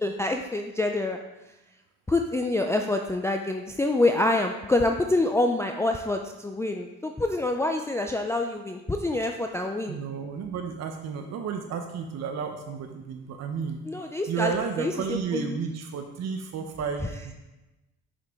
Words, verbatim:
life in general. Put in your effort in that game the same way I am, because I'm putting all my effort to win. So put in on why you say I should allow you win. Put in your effort and win. No, nobody's asking. Nobody's asking you to allow somebody win. But I mean, No, they used you to, realize they they're used to calling say you a bully. witch for three, four, five